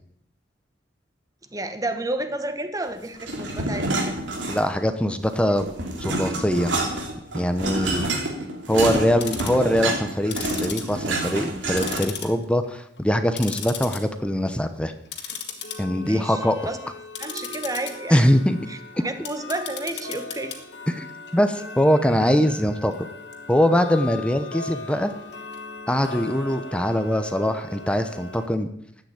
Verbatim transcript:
يعني ده من وجهة نظرك انت ولا دي حاجات مثبتة علميا؟ لا، حاجات مثبتة بطولاتيا يعني. هو الريال هو الريال احسن فريق في التاريخ واحسن فريق في تاريخ اوروبا، ودي حاجات مثبتة وحاجات كل الناس عارفاها يعني، دي خلاص ما حقائق. تفهمش كده عادي يعني. حاجات مثبتة ماشي اوكي. بس فهو كان عايز ينتقد. فهو بعد ما الريال كسب بقى قعدوا يقولوا تعالى بقى يا صلاح انت عايز تنتقم،